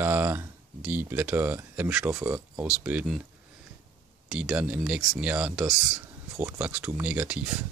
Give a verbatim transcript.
da die Blätter Hemmstoffe ausbilden, die dann im nächsten Jahr das Fruchtwachstum negativ